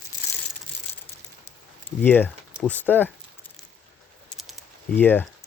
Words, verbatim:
Є пусте, є